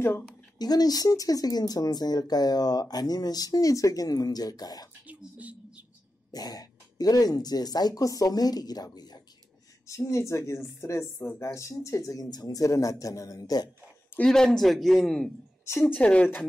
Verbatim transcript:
이거는 신체적인 정서일까요? 아니면 심리적인 문제일까요? 네, 이거를 이제 사이코소매릭이라고 이야기해요. 심리적인 스트레스가 신체적인 정세로 나타나는데 일반적인 신체를